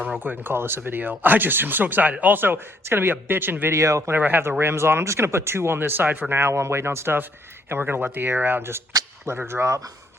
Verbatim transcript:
real quick and call this a video. I just am so excited. Also, it's going to be a bitchin' video whenever I have the rims on. I'm just going to put two on this side for now while I'm waiting on stuff. And we're going to let the air out and just let her drop.